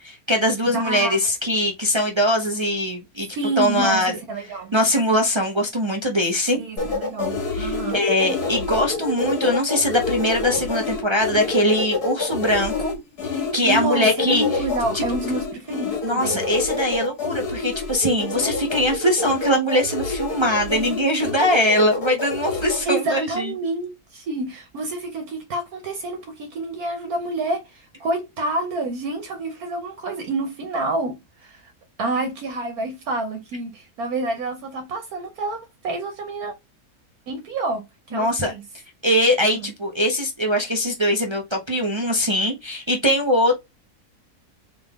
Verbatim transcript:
Que é das duas mulheres Nossa, que, que são idosas e, e tipo, estão sim, numa, nossa, esse é legal. numa simulação. Gosto muito desse. Esse é legal. Aham. É, e gosto muito, eu não sei se é da primeira ou da segunda temporada, daquele Urso Branco, que é a mulher Nossa, ele é que, muito legal. É um tipo, dos meus preferidos nossa, também. esse daí é loucura, porque, tipo assim, você fica em aflição, aquela mulher sendo filmada e ninguém ajuda ela. Vai dando uma aflição pra gente. Exatamente. Você fica, o que que tá acontecendo? Por que que ninguém ajuda a mulher? Coitada. Gente, alguém faz alguma coisa. E no final, ai, que raiva. E fala que, na verdade, ela só tá passando o que ela fez outra menina bem pior que ela Nossa, fez. e aí, Hum. tipo, esses, eu acho que esses dois é meu top um assim. E tem o outro.